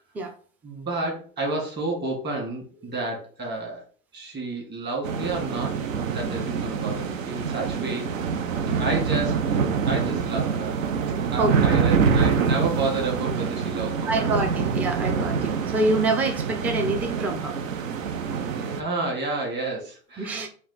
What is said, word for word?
Yeah. But I was so open that uh, she loves me or not, that doesn't matter. In such way, I just I just love her. I I, Okay. I I never bothered about whether she loves me I or not. got it. Yeah, I got it. So you never expected anything from her. Ah, yeah, yes.